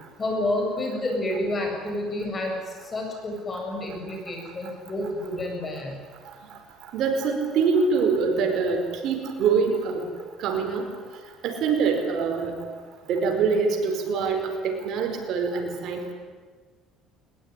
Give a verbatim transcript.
Her work with radioactivity had such profound implications, both good and bad. That's a theme too that uh, keeps growing, um, coming up, isn't it? Uh, the double-edged sword of technological and science.